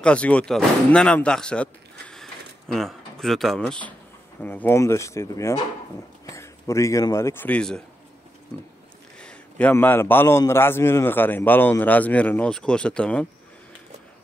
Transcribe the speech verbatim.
Qasiga o'tadi. Bundan ham dahshat. Mana kuzatamiz. Mana bomda ishlaydi bu ham. bir yigirma lik friza. Bu ham mana balonning razmerini qarang. Balonning razmerini hozir ko'rsataman.